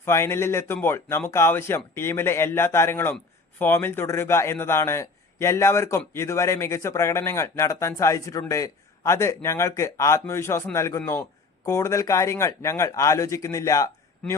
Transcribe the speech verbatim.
ഫൈനലിൽ എത്തുമ്പോൾ നമുക്ക് ആവശ്യം ടീമിലെ എല്ലാ താരങ്ങളും ഫോമിൽ തുടരുക എന്നതാണ്. എല്ലാവർക്കും ഇതുവരെ മികച്ച പ്രകടനങ്ങൾ നടത്താൻ സാധിച്ചിട്ടുണ്ട്. അത് ഞങ്ങൾക്ക് ആത്മവിശ്വാസം നൽകുന്നു. കൂടുതൽ കാര്യങ്ങൾ ഞങ്ങൾ ആലോചിക്കുന്നില്ല.